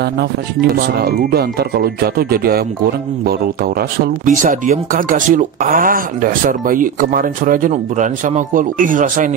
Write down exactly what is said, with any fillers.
nafas ini terserah lu dah, ntar kalau jatuh jadi ayam goreng baru tahu rasa lu. Bisa diam kagak sih lu? Ah, dasar bayi, kemarin sore aja lu berani sama gua lu. Ih, rasain nih.